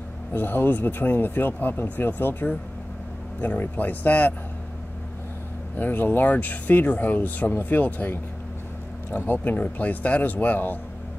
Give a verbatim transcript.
There's a hose between the fuel pump and the fuel filter. I'm going to replace that. There's a large feeder hose from the fuel tank. I'm hoping to replace that as well.